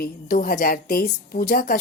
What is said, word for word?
दो हज़ार तेईस पूजा का